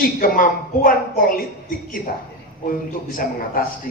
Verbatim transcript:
kemampuan politik kita untuk bisa mengatasi